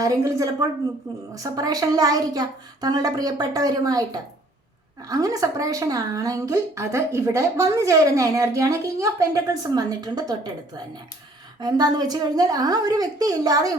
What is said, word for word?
ആരെങ്കിലും ചിലപ്പോൾ സെപ്പറേഷനിലായിരിക്കാം തങ്ങളുടെ പ്രിയപ്പെട്ടവരുമായിട്ട്. അങ്ങനെ സെപ്പറേഷൻ ആണെങ്കിൽ അത് ഇവിടെ വന്നു ചേരുന്ന എനർജിയാണ്. കിങ് ഓഫ് പെന്റക്കിൾസും വന്നിട്ടുണ്ട് തൊട്ടടുത്ത് തന്നെ. എന്താണെന്ന് വെച്ച് കഴിഞ്ഞാൽ ആ ഒരു വ്യക്തി ഇല്ലാതെ